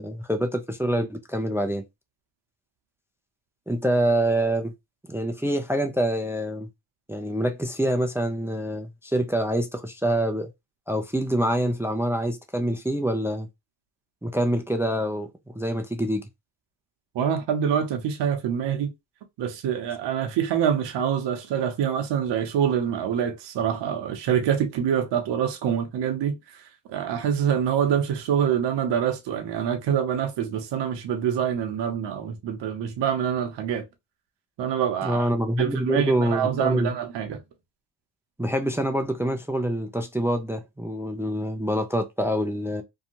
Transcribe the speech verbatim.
خبرتك في شغلك بتكمّل بعدين. أنت يعني في حاجة أنت يعني مركّز فيها مثلًا شركة عايز تخشّها ب أو field معيّن في العمارة عايز تكمّل فيه والّا مكمّل كده وزي ما تيجي، تيجي؟ هو أنا لحد دلوقتي ما فيش حاجة في دماغي، بس أ أنا في حاجة مش عاوز أشتغل فيها مثلًا زي شغل المقاولات الصراحة، الشركات الكبيرة بتاعة أوراسكوم والحاجات دي، أ حاسس إن هو ده مش الشغل اللي أنا درسته، يعني أنا كده بانفّذ بس أنا مش بdesign المبنى أو مش بد مش باعمل أنا الحاجات، فأنا آه، بابقى أنا ما في باحبش دماغي إن أنا برضه عاوز أعمل أنا الحاجة. ما باحبش أنا برضه كمان شغل التشطيبات ده والبلاطات بقى وال